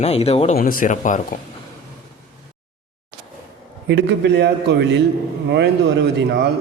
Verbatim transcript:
ஏன்னா இதோட ஒன்று சிறப்பாக இருக்கும். இடுக்கு பிள்ளையார் கோவிலில் நுழைந்து வருவதினால்